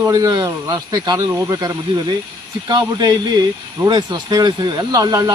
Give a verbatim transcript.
ರಾಷ್ಟ್ರೀಯ ಕಾರ್ಯಗಳು ಹೋಗ್ಬೇಕಾದ್ರೆ ಮಧ್ಯದಲ್ಲಿ ಸಿಕ್ಕಾಬಿಟ್ಟೆ ಇಲ್ಲಿ ರೋಡ್ ರಸ್ತೆಗಳೇ ಸರಿ ಎಲ್ಲ ಹಳ್ಳ ಹಳ್ಳ